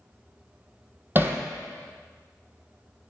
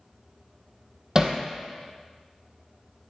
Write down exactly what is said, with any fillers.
(no speech)